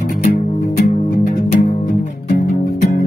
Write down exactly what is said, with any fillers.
(no speech)